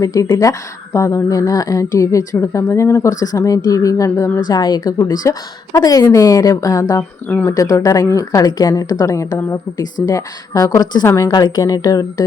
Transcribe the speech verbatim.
പറ്റിയിട്ടില്ല. അപ്പോൾ അതുകൊണ്ട് തന്നെ ടി വി വെച്ച് കൊടുക്കാൻ പറഞ്ഞ് അങ്ങനെ കുറച്ച് സമയം ടി വിയും കണ്ട് നമ്മൾ ചായയൊക്കെ കുടിച്ചു. അത് കഴിഞ്ഞ് നേരെ എന്താ മുറ്റത്തോട്ട് ഇറങ്ങി കളിക്കാനായിട്ട് തുടങ്ങിയിട്ട് നമ്മളെ കുട്ടീസിൻ്റെ കുറച്ച് സമയം കളിക്കാനായിട്ട്